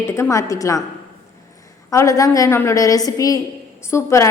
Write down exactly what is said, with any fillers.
மாற்றிக்கலாம். அவ்வளோதாங்க, நம்மளோட ரெசிபி சூப்பராக